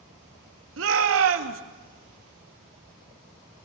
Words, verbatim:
Loud!